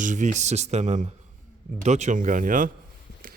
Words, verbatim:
Drzwi z systemem dociągania.